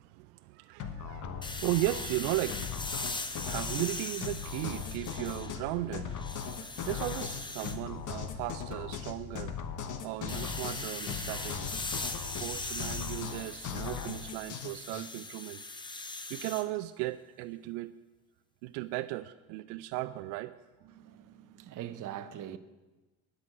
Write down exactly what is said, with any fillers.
Oh yes, you know, like uh, humidity is the key. It keeps you grounded. There's always someone uh, faster, stronger, or even smarter on the strategy. Postman uses no finish line for self-improvement. You can always get a little bit, little better, a little sharper, right? Exactly.